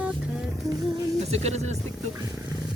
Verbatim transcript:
Kasi ka na sa TikTok.